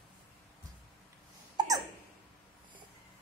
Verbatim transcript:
(no speech)